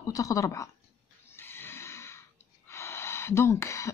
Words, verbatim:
وتاخد ربعة. دونك